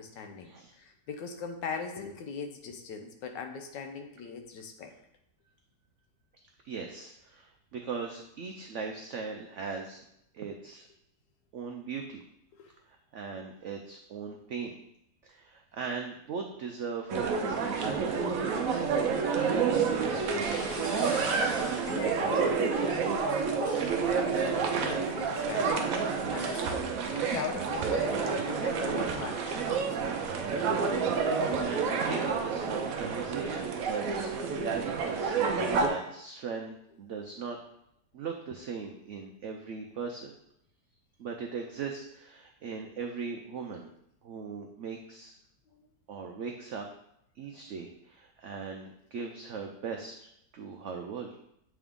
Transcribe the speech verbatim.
understanding. Because comparison creates distance, but understanding creates respect. Yes, because each lifestyle has its own beauty and its own pain, and both deserve to be valued. That strength does not look the same in every person, but it exists in every woman who makes or wakes up each day and gives her best to her world.